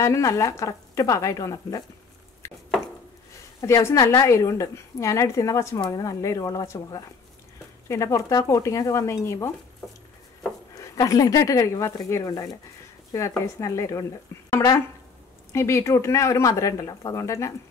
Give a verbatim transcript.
അതിന് നല്ല കറക്റ്റ് പാകമായിട്ട് വന്നിട്ടുണ്ട്. അത്യാവശ്യം നല്ല എരിവുണ്ട്. ഞാൻ എടുത്തിരുന്ന പച്ചമുളകിന് നല്ല എരിവുള്ള പച്ചമുളക്. പിന്നെ പുറത്ത് ആ കോട്ടിങ്ങൊക്കെ വന്നു കഴിഞ്ഞപ്പോൾ കട്ട്ലറ്റായിട്ട് കഴിക്കുമ്പോൾ അത്രയ്ക്ക് എരിവുണ്ടാവില്ല. ഇത് അത്യാവശ്യം നല്ല എരിവുണ്ട്. നമ്മുടെ ഈ ബീട്രൂട്ടിന് ഒരു മധുരം ഉണ്ടല്ലോ, അപ്പോൾ അതുകൊണ്ട് തന്നെ